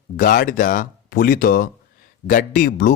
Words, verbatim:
గాడిద పులితో, గడ్డి బ్లూ